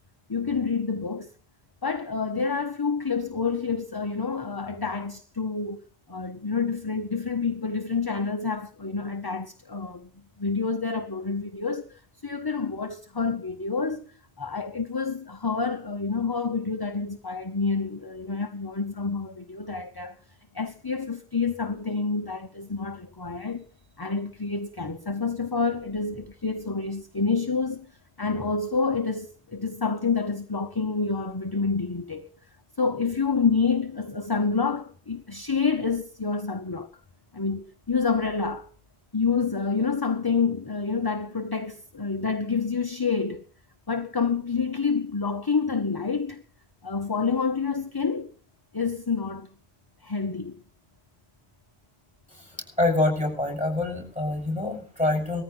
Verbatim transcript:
You can read the books, but uh, there are few clips, old clips, uh, you know uh, attached to, uh, you know different different people, different channels have, uh, you know attached um, videos there, uploaded videos, so you can watch her videos. uh, I, it was her, uh, you know her video that inspired me, and uh, you know I've learned from her video that uh, S P F fifty is something that is not required, and it creates cancer. First of all, it is it creates so many skin issues, and also it is it is something that is blocking your vitamin D intake. So if you need a, a sunblock, shade is your sunblock. I mean, use umbrella, use, uh, you know something, uh, you know that protects, uh, that gives you shade, but completely blocking the light uh, falling onto your skin is not healthy. I got your point. I will, uh, you know, try to